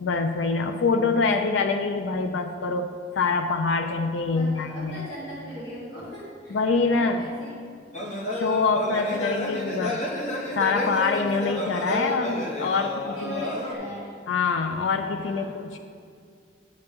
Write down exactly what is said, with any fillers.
बस वही ना, फोटो तो ऐसे डालेंगे कि भाई बस करो, सारा पहाड़ चढ़ के यही आए हैं। वही ना, शो ऑफ ऐसे करेंगे कि बस सारा पहाड़ इन्होंने ही चढ़ा है, और और किसी ने, हाँ और किसी ने कुछ